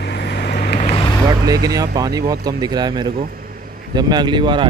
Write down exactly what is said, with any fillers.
But लेकिन यहाँ पानी बहुत कम दिख रहा है मेरे को। जब मैं अगली बार